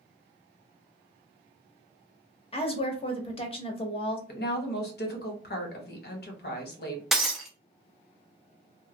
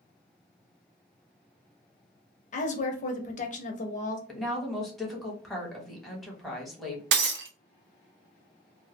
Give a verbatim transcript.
As were for the protection of the walls. But now the most difficult part of the enterprise lay